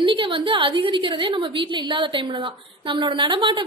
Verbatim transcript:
எண்ணிக்கை வந்து அதிகரிக்கிறதே நம்ம வீட்டுல இல்லாத டைம்ல தான். நம்மளோட நடமாட்ட